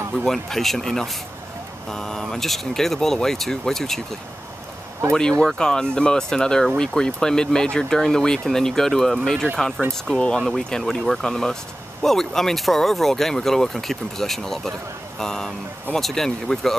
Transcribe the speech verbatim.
We weren't patient enough, um, and just and gave the ball away too, way too cheaply. What do you work on the most? Another week where you play mid-major during the week, and then you go to a major conference school on the weekend. What do you work on the most? Well, we, I mean, for our overall game, we've got to work on keeping possession a lot better. Um, and once again, we've got